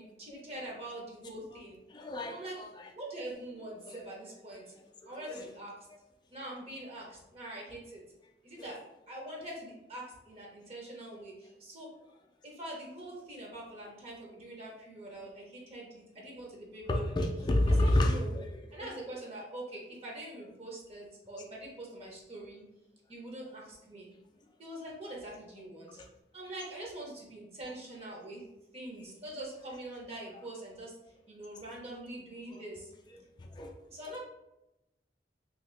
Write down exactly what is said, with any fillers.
Cheated about the whole thing. I'm like, what do I even want to say at this point? I wanted to be asked. Now I'm being asked. Now I hate it. You see that I wanted to be asked in an intentional way. So, in fact, the whole thing about Valentine's for me during that period, I, was, I hated it. I didn't want to debate about it. And that's the question that, okay, if I didn't repost it or if I didn't post on my story, you wouldn't ask me. He was like, what exactly do you want? I'm like, I just want you to be intentional with things, not just coming under a post and just, you know, randomly doing this. So I'm not